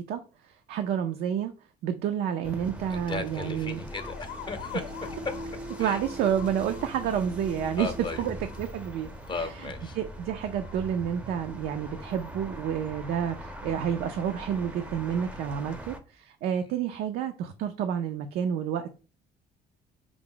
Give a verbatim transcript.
حاجة رمزية بتدل على إن أنت أنتِ يعني هتكلفيني كده. معلش هو ما أنا قُلت حاجة رمزية يعني مش آه طيب. هتبقى تكلفة كبيرة. طب ماشي. دي دي حاجة تدل إن أنت يعني بتحبه، وده آآ هيبقى شعور حلو جدًا منّك لو عملته. آآ تاني حاجة تختار طبعًا المكان والوقت